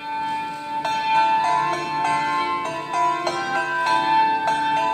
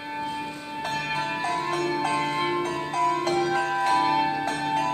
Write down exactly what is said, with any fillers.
(no speech)